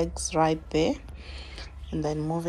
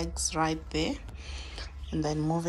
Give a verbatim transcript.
eggs right there, and then move